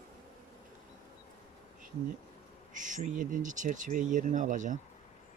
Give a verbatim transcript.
Şimdi şu yedinci çerçeveyi yerine alacağım.